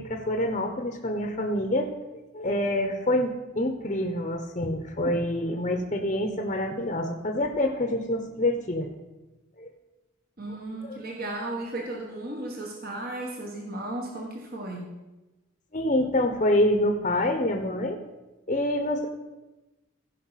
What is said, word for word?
para Florianópolis com a minha família. É, foi incrível, assim, foi uma experiência maravilhosa. Fazia tempo que a gente não se divertia. Hum, que legal. E foi todo mundo, seus pais, seus irmãos, como que foi? Sim, então foi meu pai, minha mãe e meus